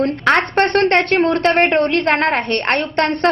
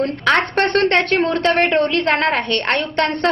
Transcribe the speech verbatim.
आजपासून त्याची मूर्तवेळ रोवली जाणार आहे. आयुक्तांसह